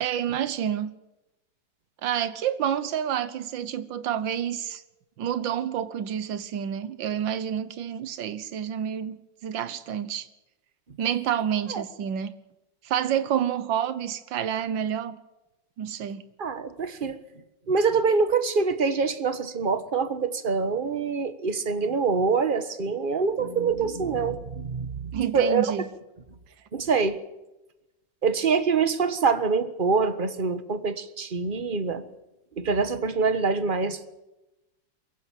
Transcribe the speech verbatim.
Eu imagino. Ah, que bom, sei lá, que você, tipo, talvez mudou um pouco disso, assim, né? Eu imagino que, não sei, seja meio desgastante. Mentalmente, assim, né? Fazer como um hobby, se calhar é melhor, não sei. Ah, eu prefiro. Mas eu também nunca tive. Tem gente que, nossa, se move pela competição e, e sangue no olho, assim. Eu nunca fui muito assim, não. Tipo, eu Entendi. nunca, não sei. Eu tinha que me esforçar para me impor, para ser muito competitiva e para ter essa personalidade mais